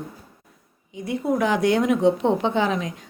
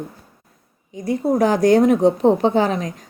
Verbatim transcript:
ఇది కూడా దేవుని గొప్ప ఉపకారమే.